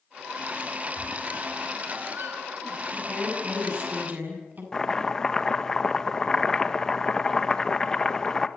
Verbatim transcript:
Eric A. Disclosure and